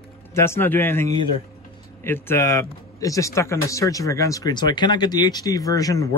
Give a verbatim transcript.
That's not doing anything either. It uh, it's just stuck on the surge of your gun screen, so I cannot get the H D version working.